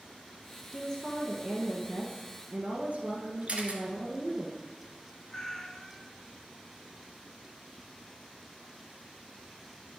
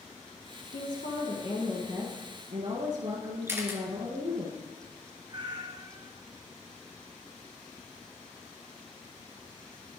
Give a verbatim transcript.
He was fond of animal pets and always welcomed the arrival of music.